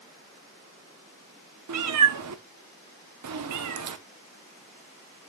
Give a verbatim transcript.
(no speech)